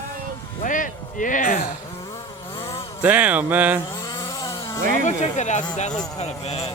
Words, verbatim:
Land. Yeah. Damn, man. Well, I'm gonna check that out because that looks kind of bad.